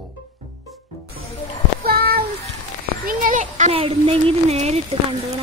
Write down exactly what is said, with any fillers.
നിങ്ങൾ നേരിട്ട് കണ്ടു.